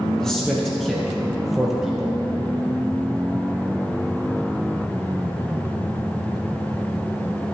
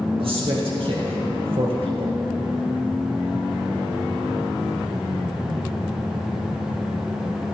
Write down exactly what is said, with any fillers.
the swift kick for the people.